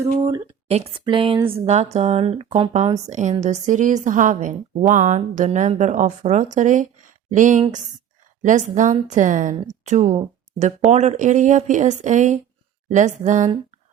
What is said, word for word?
rule explains that all compounds in the series having one the number of rotary links less than ten, two the polar area P S A less than